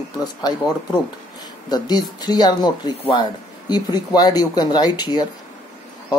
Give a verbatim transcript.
plus five or proved. The these three are not required. If required, you can write here